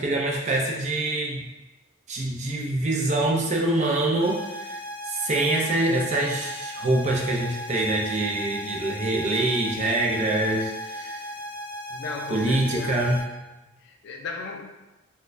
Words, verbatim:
Ele é uma espécie de, de, de visão do ser humano sem essa, essas roupas que a gente tem, né? De, de leis, regras, Não, política. Dá pra,